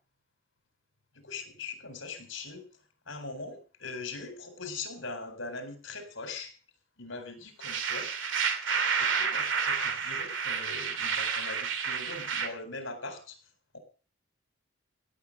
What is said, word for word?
Du coup, je suis, je suis comme ça, je suis chill. À un moment, euh, j'ai eu une proposition d'un d'un ami très proche. Il m'avait dit comme quoi, est-ce que ça te dirait qu'on euh, bah, qu'on habite tous les deux dans le même appart?